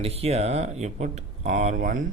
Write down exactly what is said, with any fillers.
and here you put R one